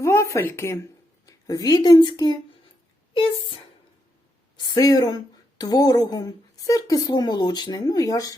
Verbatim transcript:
Вафельки віденські із сиром, творогом, сир кисломолочний. Ну, я ж